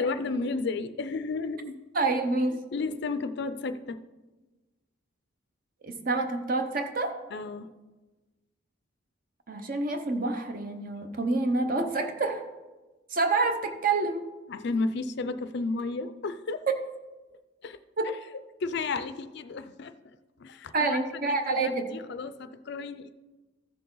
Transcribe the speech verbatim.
واحدة من غير زعيق. طيب ماشي. ليه السمكة بتقعد ساكتة؟ السمكة بتقعد ساكتة اه عشان هي في البحر، يعني طبيعي انها تقعد ساكتة، مش هتعرف تتكلم. عشان مفيش شبكة في المية. كفاية عليكي كده. فعلا كفاية عليا دي، خلاص هتكرهيني.